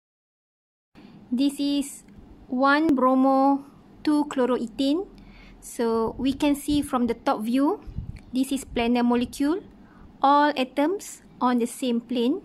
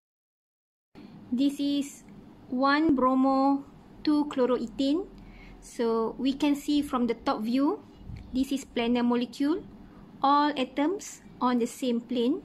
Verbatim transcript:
This is one bromo two chloroethane. So we can see from the top view, this is planar molecule, all atoms on the same plane.